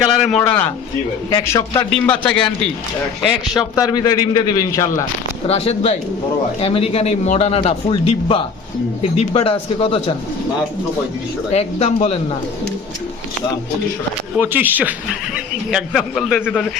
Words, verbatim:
কালারের মডারা এক সপ্তাহ ডিম বাচ্চা গ্যারান্টি এক সপ্তাহের ভিতরে ডিম দিয়ে দিবে ইনশাল্লাহ। রাশেদ ভাই আমেরিকান এই মডার্নাটা ফুল ডিব্বা, এই ডিব্বাটা আজকে কত চান? একদম বলেন না পঁচিশশো একদম বলতেছি।